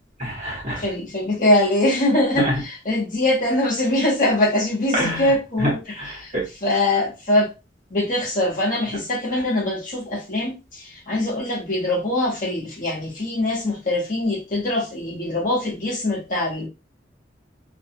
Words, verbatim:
خلّيك خلّيك عليه ديّة أنا باسميها سَبَت عشان في سِكَاك و ف فبتخسر، فأنا باحسّها كمان أنا باشوف أفلام عايزة أقول لك بيضربوها في ال ف يعني في ناس محترفين ي تضرب ي بيضربوها في الجسم بتاع ال